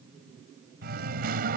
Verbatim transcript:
(no speech)